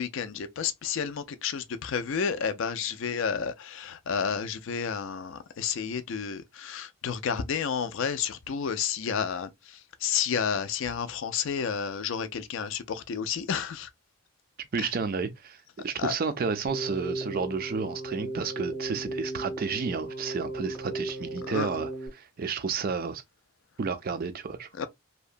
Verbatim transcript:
week-end, j'ai pas spécialement quelque chose de prévu, eh ben je vais, euh, euh, je vais euh, essayer de, de regarder en vrai, surtout euh, s'il y a, s'il y a, s'il y a un Français, euh, j'aurai quelqu'un à supporter aussi. Tu peux y jeter un œil. Je trouve Ah, ça intéressant ce, ce genre de jeu en streaming parce que tu sais, c'est des stratégies, hein, c'est un peu des stratégies militaires euh, euh, et je trouve ça cool à regarder, tu vois. je- euh,